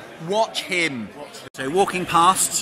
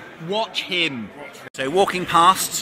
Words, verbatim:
Watch him. So walking past